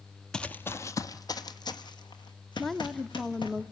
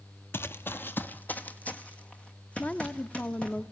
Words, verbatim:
My love had fallen the most